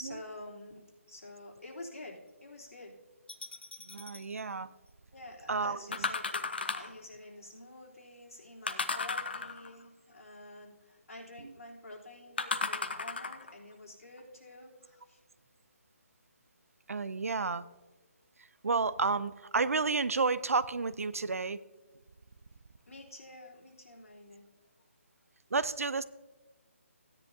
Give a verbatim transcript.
So so it was good. It was good. Oh yeah. Yeah, as you Um, said, I use it in smoothies, in my coffee, and I drink my protein drink with almond, and it was good too. uh, yeah. Well, um, I really enjoyed talking with you today. Me too, me too, Marina. Let's do this